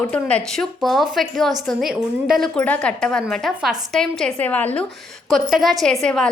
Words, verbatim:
Doubt ఉండొచ్చు, పర్ఫెక్ట్గా వస్తుంది, ఉండలు కూడా కట్టవన్నమాట. ఫస్ట్ టైం చేసేవాళ్ళు, కొత్తగా చేసేవాళ్ళు